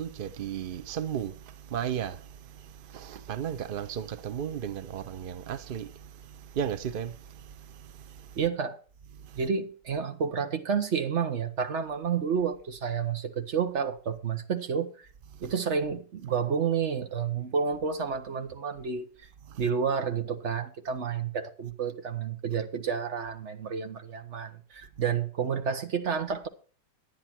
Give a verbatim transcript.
jadi semu, maya, karena nggak langsung ketemu dengan orang yang asli. Ya nggak sih, Tem? Iya Kak, jadi yang aku perhatikan sih emang ya, karena memang dulu waktu saya masih kecil Kak, waktu aku masih kecil, itu sering gabung nih, eh, ngumpul-ngumpul sama teman-teman di di luar gitu kan. Kita main petak umpet, kita main kejar-kejaran, main meriam-meriaman, dan komunikasi kita antar